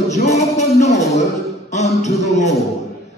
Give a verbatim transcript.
joyful noise unto the Lord.